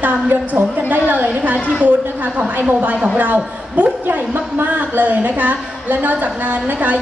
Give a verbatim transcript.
ตามยนต์โฉมกันได้เลยนะคะที่บูธนะคะของ ไอ โมบาย ของเราบูธใหญ่มากๆเลยนะคะและนอกจากนั้นนะคะ